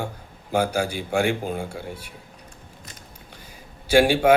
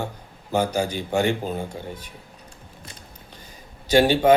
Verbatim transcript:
માતાજી પરિપૂર્ણ કરે છે. ચંડીપાઠ